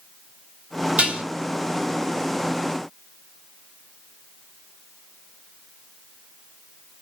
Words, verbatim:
(no speech)